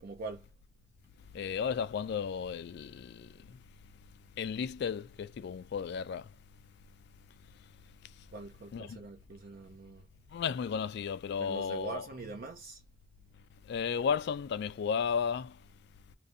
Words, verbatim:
¿Cómo cuál? Eh, ahora están jugando el Enlisted, que es tipo un juego de guerra. ¿Cuál, cuál, cuál será? ¿Cuál será? No... no es muy conocido, pero... ¿Los de Warzone y demás? Eh, Warzone también jugaba.